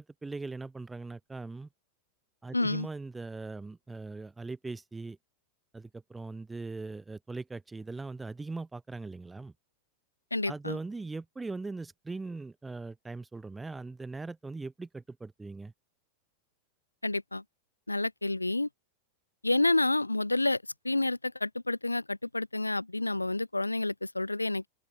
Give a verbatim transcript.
காலத்து பிள்ளைகள் என்ன பண்றாங்கனாக்கா, ம். அதிகமா இந்த அ அலைபேசி, அதுக்கப்புறம் வந்து அ தொலைக்காட்சி இதெல்லாம் வந்து அதிகமா பார்க்குறாங்க இல்லைங்களா? அத கண்டிப்பா. வந்து எப்படி வந்து இந்த ஸ்க்ரீன் அ டைம் சொல்றோமே, அந்த நேரத்த வந்து எப்படி கட்டுப்படுத்துவீங்க? கண்டிப்பா. நல்ல கேள்வி. என்னன்னா, முதல்ல ஸ்க்ரீன் நேரத்த கட்டுப்படுத்துங்க, கட்டுப்படுத்துங்க அப்படின்னு நம்ம வந்து குழந்தைங்களுக்கு சொல்றதே எனக்கு